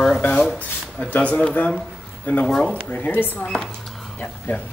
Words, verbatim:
are about a dozen of them in the world, right here. This one. Yep. Yeah.